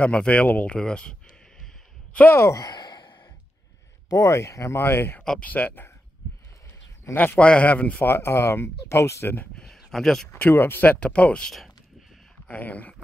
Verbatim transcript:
become available to us. So, boy, am I upset. And that's why I haven't um, posted. I'm just too upset to post. I,